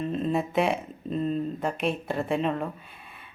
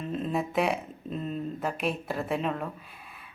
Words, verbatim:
ഇന്നത്തെ ഇതൊക്കെ ഇത്ര തന്നെ ഉള്ളൂ.